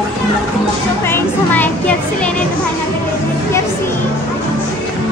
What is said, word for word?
तो फ्रेंड्स हमारे के एफ सी लेने तो भाई